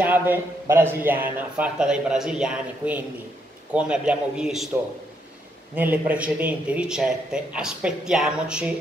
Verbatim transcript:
chiave brasiliana fatta dai brasiliani, quindi come abbiamo visto nelle precedenti ricette, aspettiamoci